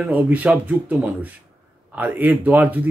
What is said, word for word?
অভিশাপযুক্ত মানুষ, আর এর দ্বার যদি